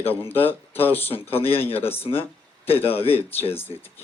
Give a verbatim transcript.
bayramında Tarsus'un kanayan yarasını tedavi edeceğiz dedik.